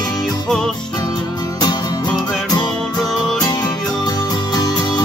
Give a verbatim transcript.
(no speech)